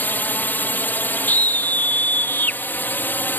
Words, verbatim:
(no speech)